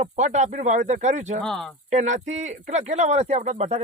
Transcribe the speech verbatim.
પટ આપીને વાવેતર કર્યું છે એનાથી કેટલા કેટલા વર્ષથી આપણા બટાકા